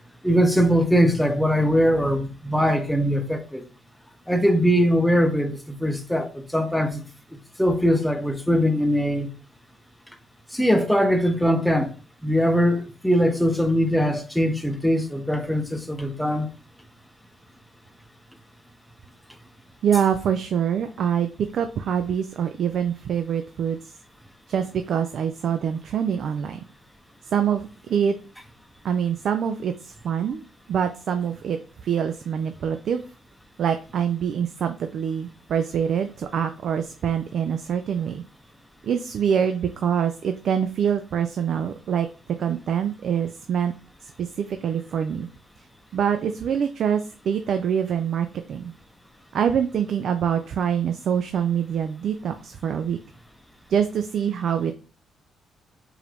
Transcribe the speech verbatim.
Even simple things like what I wear or buy can be affected. I think being aware of it is the first step, but sometimes it, it still feels like we're swimming in a sea of targeted content. Do you ever feel like social media has changed your taste or preferences over time? Yeah, for sure. I pick up hobbies or even favorite foods just because I saw them trending online. Some of it, I mean, some of it's fun, but some of it feels manipulative, like I'm being subtly persuaded to act or spend in a certain way. It's weird because it can feel personal, like the content is meant specifically for me, but it's really just data driven marketing. I've been thinking about trying a social media detox for a week just to see how it